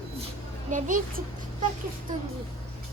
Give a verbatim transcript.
నది చిక్కిస్తుంది.